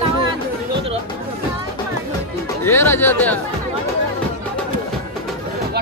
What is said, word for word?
ये राजा